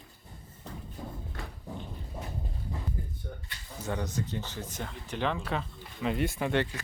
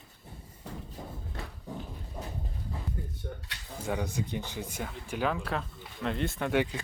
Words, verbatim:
Зараз закінчується ділянка, навіс на декілька